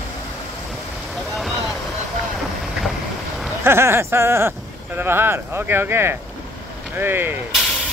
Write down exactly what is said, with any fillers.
Satu bahar. Oke oke. Hei.